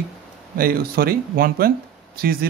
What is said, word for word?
এই sorry one point three zero